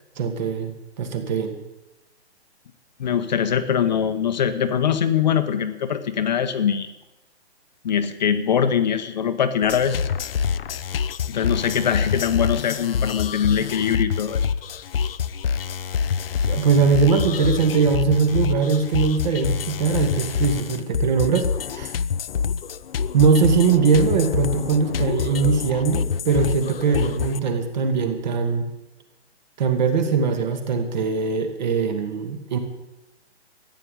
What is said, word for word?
bastante, bastante bien. Me gustaría hacer, pero no, no sé. De pronto no soy muy bueno porque nunca practiqué nada de eso, ni, ni skateboarding, ni eso, solo patinar a veces. Entonces no sé qué tan, qué tan bueno sea como para mantener el equilibrio y todo eso. Pues a mí es más interesante, digamos, esos lugares que me gustaría visitar antes que eso, ahorita que lo nombras. No sé si en invierno, de pronto cuando está iniciando, pero siento que ver las montañas también tan, tan verdes se me hace bastante eh,